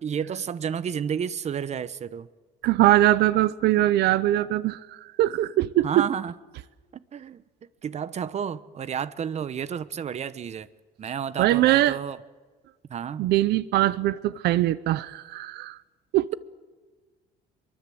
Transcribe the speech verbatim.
ये तो सब जनों की जिंदगी सुधर जाए इससे तो। कहा जाता था उसको, ये सब याद हो जाता था। हाँ हाँ हाँ। किताब छापो और याद कर लो, ये तो सबसे बढ़िया चीज है। मैं होता भाई तो मैं मैं तो। हाँ। डेली पांच मिनट तो खा ही लेता।